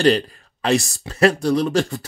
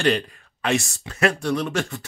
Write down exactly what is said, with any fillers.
it, I spent a little bit of